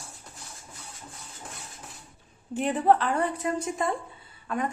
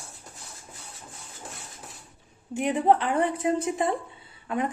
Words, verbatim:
দিয়ে দেবো আরও এক চামচি তাল। আমরা